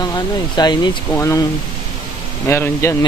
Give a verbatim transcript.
Ang ano eh, signage kung anong meron dyan.